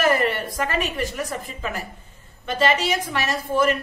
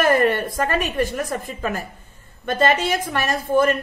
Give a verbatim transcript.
second equation la substitute பண்ணேன். இப்ப thirty x minus four